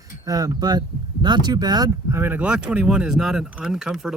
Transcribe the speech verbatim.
um, but not too bad. I mean, a Glock twenty-one is not an uncomfortable